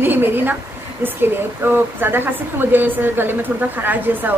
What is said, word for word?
नहीं मेरी ना, इसके लिए। तो ज़्यादा खांसी थी मुझे, गले में थोड़ा सा खराश जैसा